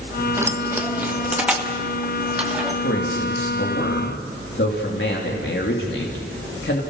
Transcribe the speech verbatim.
For instance, the worm, though from man it may originate, can